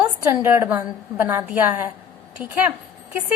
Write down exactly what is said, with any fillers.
Standard बना दिया है। ठीक है, किसी